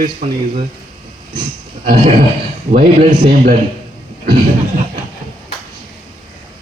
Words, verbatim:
Face பண்ணீங்க sir? Why blood same blood.